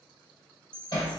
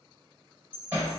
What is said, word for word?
(no speech)